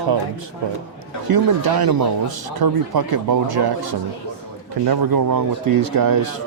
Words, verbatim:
Cubs, but Human Dynamos, Kirby Puckett, Bo Jackson. Can never go wrong with these guys.